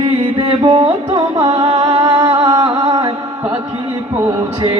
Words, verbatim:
দেব তোমায় পাখি পৌঁছে